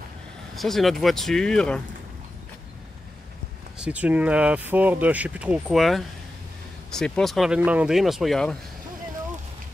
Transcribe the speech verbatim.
Ça c'est notre voiture. C'est une euh, Ford, je sais plus trop quoi. C'est pas ce qu'on avait demandé, mais c'est pas grave.